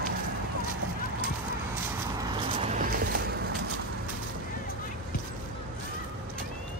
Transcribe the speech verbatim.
(no speech)